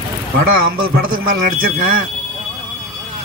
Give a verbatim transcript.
படம் ஐம்பது படத்துக்கு மேல நடிச்சிருக்கேன்.